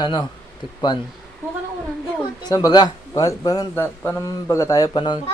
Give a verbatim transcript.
Ano? Tikpan. Huwag ka na ulan doon. Saan baga? Pa paano, paano baga tayo? Paano?